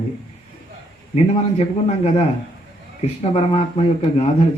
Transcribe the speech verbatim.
నిన్న మనం చెప్పుకున్నాం కదా కృష్ణ పరమాత్మ యొక్క గాథలు